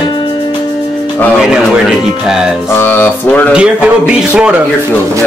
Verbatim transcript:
Uh, when and where did he pass? Uh, Florida. Deerfield Beach, Florida. Deerfield. Yeah.